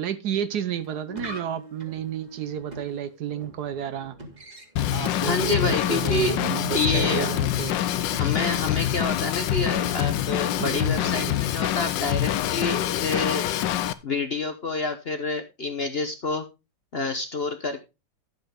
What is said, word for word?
Like ये चीज नहीं पता था ना, जो आप नई नई चीजें बताई लाइक लिंक वगैरह। हाँ जी भाई, क्योंकि ये हमें हमें क्या होता है ना कि आप बड़ी वेबसाइट में क्या होता है, आप डायरेक्टली वीडियो को या फिर इमेजेस को स्टोर कर